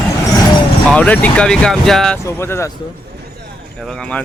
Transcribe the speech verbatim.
Powder टिक्का बिक्का आमच्या सोबतच असतो. हे बघा